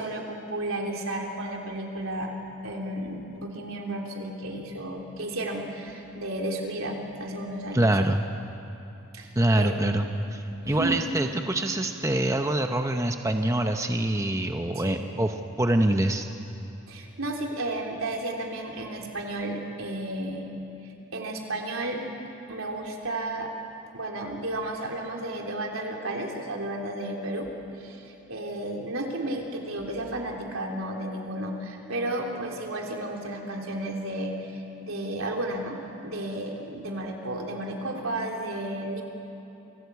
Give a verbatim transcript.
popularizar con la película eh, Bohemian Rhapsody que hizo, que hicieron de, de su vida hace unos años. Claro, claro, Eh, claro. Igual ujú. este, ¿tú escuchas este algo de rock en español así o, eh, o puro en inglés? No, sí, eh, te decía también en español. Eh, en español me gusta, bueno, digamos, hablamos de, de bandas locales, o sea, de bandas del Perú. Eh, no es que, me, que te digo que sea fanática, no, de ninguno, pero pues igual sí me gustan las canciones de, de algunas, ¿no? De, de, Mareco, de Marecofas, de